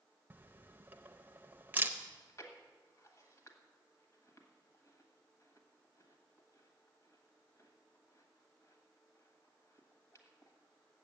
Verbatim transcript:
(no speech)